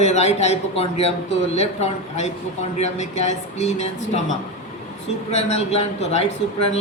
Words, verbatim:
Right hypochondrium, तो left hypochondrium में क्या है, स्प्लीन एंड स्टमक। सुप्रारेनल ग्लैंड, तो राइट सुप्रारेनल